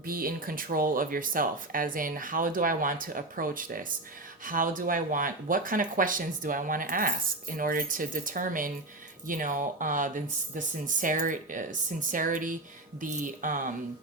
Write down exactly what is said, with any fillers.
be in control of yourself, as in, how do I want to approach this? How do I want, what kind of questions do I want to ask in order to determine, you know, uh, the, the sincerity, uh, sincerity, the, um,